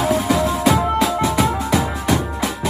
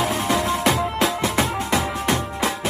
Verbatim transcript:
(no speech)